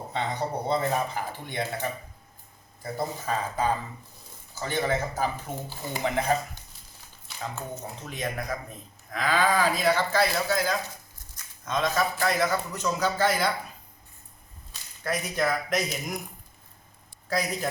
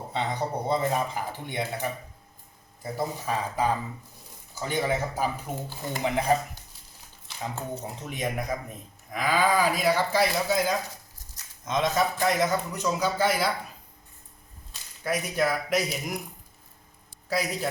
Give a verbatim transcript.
อ่าเขาบอกว่าเวลาผ่าทุเรียนนะครับจะต้องผ่าตามเขาเรียกอะไรครับตามภูภูมันนะครับตามภูของทุเรียนนะครับนี่อ่านี่แหละครับใกล้แล้วใกล้แล้วเอาละครับใกล้แล้วครับคุณผู้ชมครับใกล้แล้วใกล้ที่จะได้เห็นใกล้ที่จะ